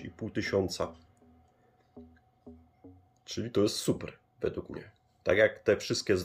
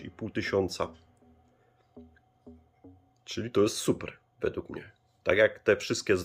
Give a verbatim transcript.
i pół tysiąca. Czyli to jest super według mnie. Tak jak te wszystkie